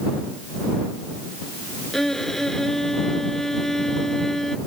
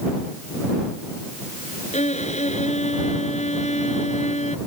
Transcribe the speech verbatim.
(no speech)